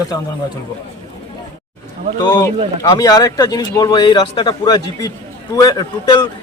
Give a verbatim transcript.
আন্দোলন করে চলবো। তো আমি আর একটা জিনিস বলবো, এই রাস্তাটা পুরো জিপি টোটাল